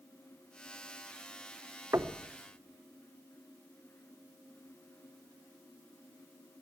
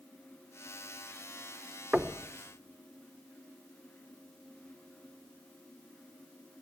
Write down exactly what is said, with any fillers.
(no speech)